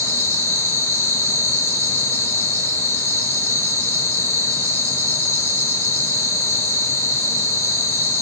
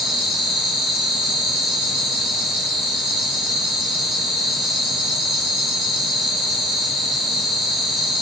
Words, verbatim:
(no speech)